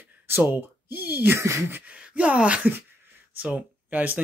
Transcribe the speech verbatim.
So, yeah. So, guys, thank